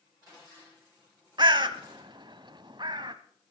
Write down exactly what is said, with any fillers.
(no speech)